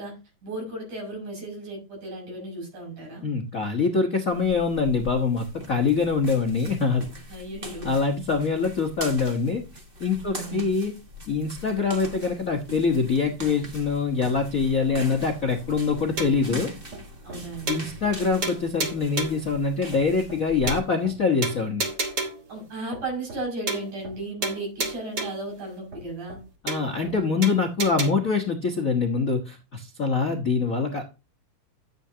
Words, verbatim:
Bore కొడితే ఎవరు మెసేజ్‌లు చేయకపోతే ఇలాంటివన్నీ చూస్తా ఉంటారా? హ్మ్. ఖాళీ దొరికే సమయం ఏముందండి బాబు! మొత్తం ఖాళీగానే ఉండేవాడిని. అయ్యయ్యో! అలాంటి సమయాల్లో చూస్తా ఉండేవాడిని. ఇంకొకటి ఈ ఇన్‌స్టాగ్రామ్ అయితే గనక నాకు తెలీదు. డీయాక్టివేషన్ ఎలా చేయాలి అన్నది అక్కడ ఎక్కడుందో కూడా తెలీదు. అవునా అండి? ఇన్‌స్టాగ్రామ్‌కొచ్చేసరికి నేనేం చేసేవాడినంటే డైరెక్ట్‌గా యాప్ అన్‌ఇన్‌స్టాల్ చేసేవాడిని. అవ్ యాప్ అన్‌ఇన్‌స్టాల్ చేయడం ఏంటండి? మళ్ళీ ఎక్కించాలంటే అదొక తలనొప్పి గదా! ఆ! అంటే ముందు నాకు ఆ మోటివేషన్ వచ్చేసేదండి ముందు. అస్సలా దీనివల్ల క